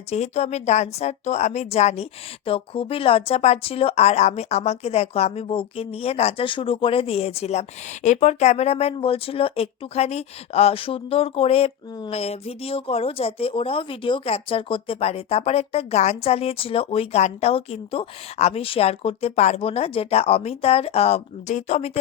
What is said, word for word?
যেহেতু আমি ডান্সার তো আমি জানি। তো খুবই লজ্জা পাচ্ছিল আর আমি আমাকে দেখো আমি বউকে নিয়ে নাচা শুরু করে দিয়েছিলাম। এরপর ক্যামেরাম্যান বলছিল একটুখানি সুন্দর করে ভিডিও করো যাতে ওরাও ভিডিও ক্যাপচার করতে পারে। তারপর একটা গান চালিয়েছিল, ওই গানটাও কিন্তু আমি শেয়ার করতে পারবো না, যেটা অমিতার যেহেতু অমিতার